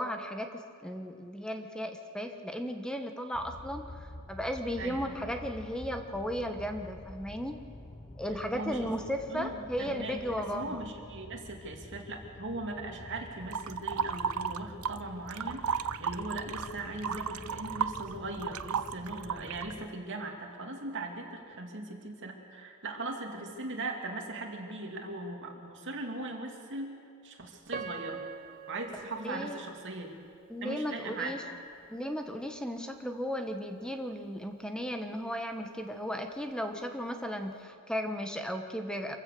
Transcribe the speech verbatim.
على الحاجات الس اللي هي اللي فيها إسفاف، لإن الجيل اللي طالع أصلًا ما بقاش بيهمه أيوه. الحاجات اللي هي القوية الجامدة، فاهماني؟ الحاجات هو مش المُسِفّة الأطفال هي اللي كمان، بييجي بس هو وراها. مش بيمثّل كإسفاف لأ، هو ما بقاش عارف يمثّل زي الأول، هو واخد طَبع معيّن اللي هو لأ لسه عايز يظهر كإنه لسه صغير، لسه نُضْج، يعني لسه في الجامعة، طَب خلاص أنت عدّيت الخمسين، ستين سَنة، لأ خلاص أنت في السِن ده طَب مثّل حد كبير، لأ هو م مُصِر إن هو يمثّل شخصية صغيرة وعايز يحافظ على نَفْس ليه الشخصية دي، ده ليه مش ما لايقة معاه. تقوليش ليه ما تقوليش إن شكله هو اللي بيدّي له الإمكانية لإن هو يعمل كده، هو أكيد لو شكله مثلًا كَرْمِش أو كِبِر أ